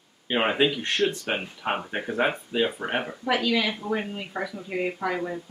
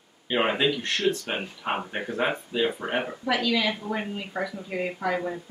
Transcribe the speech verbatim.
You know, and I think you should spend time with it because that's there forever. But even if when we first moved here, we probably would have